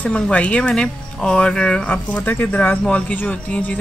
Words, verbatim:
से मंगवाई है मैंने। और आपको पता है कि दराज मॉल की जो होती हैं चीज़ें